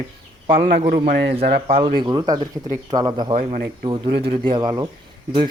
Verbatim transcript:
পালনা গরু মানে যারা পালবে গরু তাদের ক্ষেত্রে একটু আলাদা হয়, মানে একটু দূরে দূরে দেওয়া ভালো। দুই